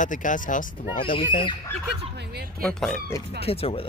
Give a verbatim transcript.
At the guy's house at the wall that we found? The kids are playing. We have kids. We're playing. The kids are with us.